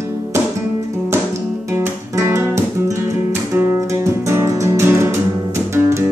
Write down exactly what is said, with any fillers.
(no speech)